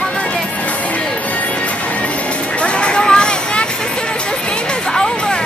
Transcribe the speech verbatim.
Cover this continues. We're gonna go on it next as soon as this game is over.